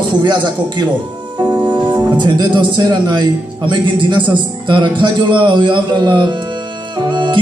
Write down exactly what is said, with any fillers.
viac ako kilo. Atende to scera nai, ame gintina sa stara khajola o avlala